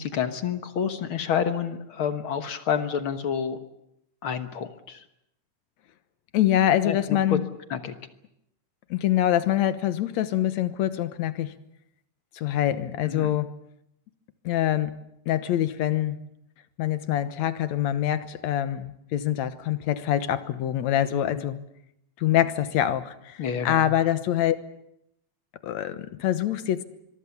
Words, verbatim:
die ganzen großen Entscheidungen, ähm, aufschreiben, sondern so ein Punkt. Ja, also, dass Einfach nur kurz man und knackig. genau, dass man halt versucht, das so 'n bisschen kurz und knackig zu halten. Mhm. Also, ähm, natürlich, wenn man jetzt mal 'n Tag hat und man merkt, ähm, wir sind da komplett falsch abgebogen oder so, also, du merkst das ja auch. Ja, ja, genau. Aber dass du halt, ähm, versuchst jetzt